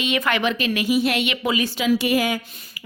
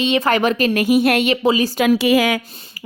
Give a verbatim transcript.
ये फाइबर के नहीं हैं, ये पॉलीस्टर के हैं,